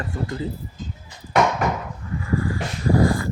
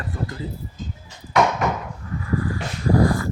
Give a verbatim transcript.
Tuloy.